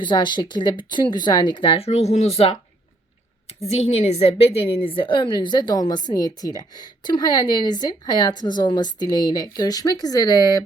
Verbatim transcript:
güzel şekilde bütün güzellikler ruhunuza, zihninize, bedeninize, ömrünüze dolması niyetiyle. Tüm hayallerinizin hayatınız olması dileğiyle. Görüşmek üzere.